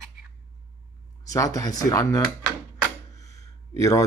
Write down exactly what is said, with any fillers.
ساعتها حتصير عنا إرادة